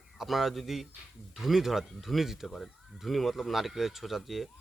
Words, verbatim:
আপনারা যদি ধুনি ধরাতে ধুনি দিতে পারেন, ধুনি মতলব নারকেলের ছোঁচা দিয়ে